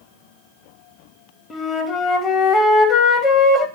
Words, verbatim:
(no speech)